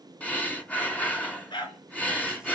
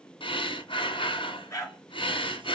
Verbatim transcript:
(no speech)